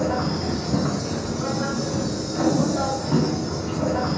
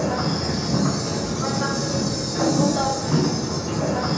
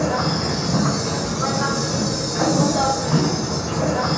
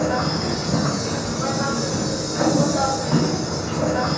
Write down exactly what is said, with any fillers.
What's up? What's up?